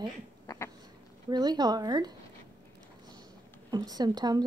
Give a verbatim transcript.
really hard. Sometimes